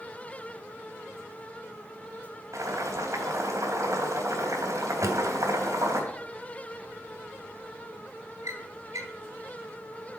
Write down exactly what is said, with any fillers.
(no speech)